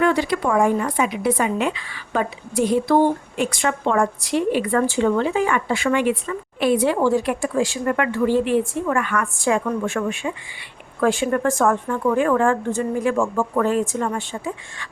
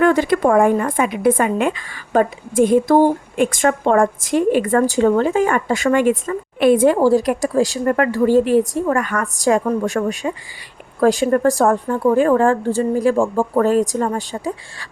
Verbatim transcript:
ওদেরকে পড়াই না স্যাটারডে সানডে, বাট যেহেতু এক্সট্রা পড়াচ্ছি এক্সাম ছিল বলে তাই আটটার সময় গেছিলাম। এই যে ওদেরকে একটা কোয়েশ্চেন পেপার ধরিয়ে দিয়েছি, ওরা হাসছে এখন বসে বসে। কোয়েশ্চেন পেপার সলভ না করে ওরা দুজন মিলে বকবক করে গেছিলো আমার সাথে।